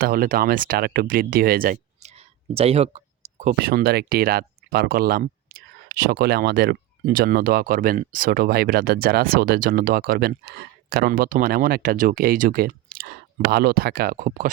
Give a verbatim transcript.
তাহলে তো আমেজটা আর একটু বৃদ্ধি হয়ে যায়। যাই হোক, খুব সুন্দর একটি রাত পার করলাম। সকলে আমাদের জন্য দোয়া করবেন, ছোট ভাই ব্রাদার যারা আছে ওদের জন্য দোয়া করবেন, কারণ বর্তমানে এমন একটা যুগ, এই যুগে ভালো থাকা খুব কষ্ট।